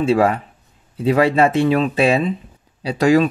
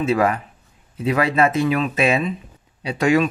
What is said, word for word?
Di ba? I-divide natin yung ten. Ito yung